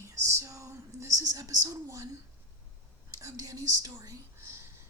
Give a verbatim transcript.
So, this is episode one of Danny's story,